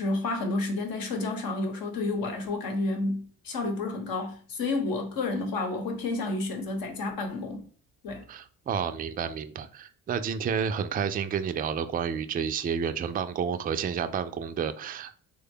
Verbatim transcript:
是花很多时间在社交上，有时候对于我来说，我感觉效率不是很高，所以我个人的话，我会偏向于选择在家办公。对，啊，明白明白。那今天很开心跟你聊了关于这些远程办公和线下办公的